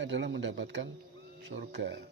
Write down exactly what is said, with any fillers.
adalah mendapatkan surga.